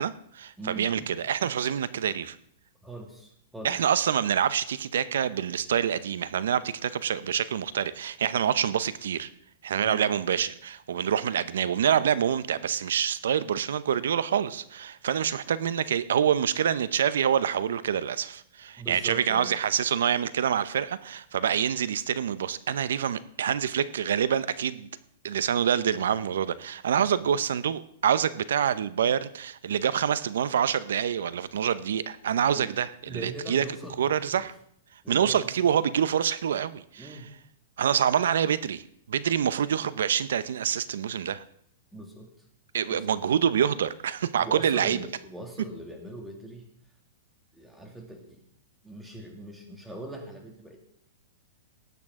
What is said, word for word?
مم. فبيعمل كده. احنا مش عاوزين منك كده يا ريف. خالص احنا خالص. اصلا ما بنلعبش تيكي تاكا بالستايل القديم، احنا بنلعب تيكي تاكا بش- بشكل مختلف. يعني احنا ما بنقعدش نباصي كتير، احنا بنلعب مم. لعب مباشر وبنروح من الاجناب وبنلعب لعب ممتع، بس مش ستايل برشلونه جوارديولا خالص. فانا مش محتاج منك ي- هو المشكله ان تشافي هو اللي حوله لكده للاسف. يعني تشافي بالظبط كان عاوز اه. يحسسه ان هو يعمل كده مع الفرقه، فبقى ينزل يستلم ويباصي. انا ليفا م- هانزي فليك غالبا اكيد لسانه دلدل معاه في الموضوع ده. انا عاوزك جوه الصندوق، عاوزك بتاع البايرن اللي جاب خمس تجوان في عشر دقايق ولا في اتناشر دقيقه. انا عاوزك ل- ده اللي لاننا تجيلك بنوصل الكوره كتير ارزح. برضه. بنوصل لاننا. كتير وهو بيجيله فرص حلوه قوي. مم. انا صعبان عليا بدري، بدري المفروض يخرج ب عشرين تلاتين اسيست الموسم ده. بالظبط. بالظبط. مجهوده بيهدر مع كل واصلا اللعيبه. ال... واصلا اللي بيعمله بدري، عارف انت، مش مش مش هقول لك على بدري بقى،